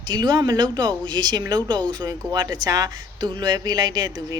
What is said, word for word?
ဒီလူကမလုပ်တော့ဘူးရေရှည်မလုပ်တော့ဘူးဆိုရင်ကိုကတခြားသူလွှဲပေးလိုက်တဲ့သူတွေ